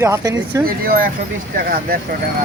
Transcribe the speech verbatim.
হাতে নিচ্ছে একশো বিশ টাকা দেড়শো টাকা